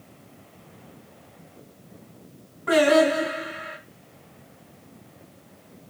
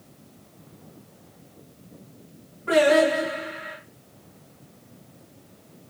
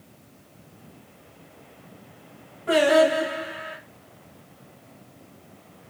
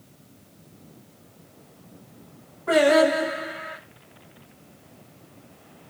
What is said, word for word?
(no speech)